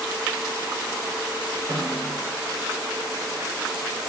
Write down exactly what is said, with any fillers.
(no speech)